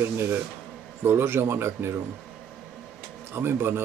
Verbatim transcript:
բոլոր ժամանակներում ամեն բան